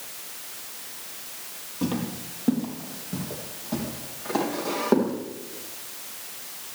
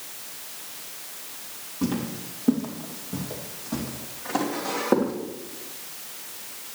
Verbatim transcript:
(no speech)